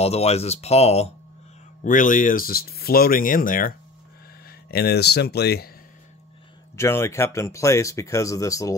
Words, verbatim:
Otherwise, this pawl really is just floating in there and is simply generally kept in place because of this little